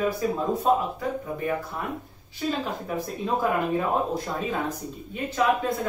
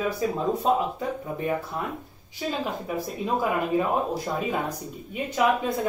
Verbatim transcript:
तरफ से मरूफा अख्तर, रबिया खान, श्रीलंका की तरफ से इनोका रणवीरा और ओशाडी राणा सिंह, ये चार प्लेयर्स